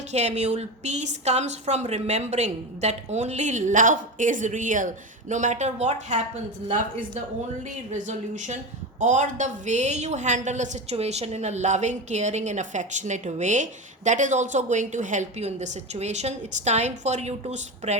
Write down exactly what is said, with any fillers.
Camule, peace comes from remembering that only love is real. No matter what happens, love is the only resolution, or the way you handle a situation in a loving, caring and affectionate way, that is also going to help you in the situation. It's time for you to spread